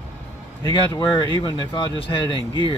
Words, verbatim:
He got to where even if I just had it in gear,